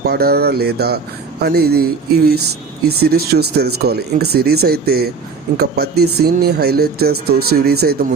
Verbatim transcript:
పడారా లేదా అనేది ఇవి ఈ సిరీస్ చూసి తెలుసుకోవాలి. ఇంకా సిరీస్ అయితే ఇంకా ప్రతి సీన్ని హైలైట్ చేస్తూ సిరీస్ అయితే